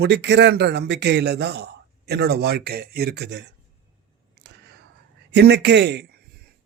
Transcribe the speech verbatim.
முடிக்கிறேன்ற நம்பிக்கையில் தான் என்னோடய வாழ்க்கை இருக்குது. இன்றைக்கி